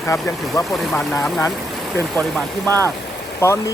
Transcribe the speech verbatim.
ครับยังถือว่าปริมาณน้ำนั้นเป็นปริมาณที่มากตอนนี้